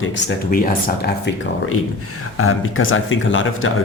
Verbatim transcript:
that we as South Africa are in, um, because I think a lot of the